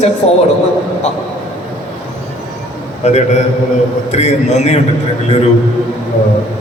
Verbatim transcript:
Step forward ഒന്ന്. ആ അതെ, ഒത്തിരി നന്ദിയുണ്ട് ഇത്രയും വലിയൊരു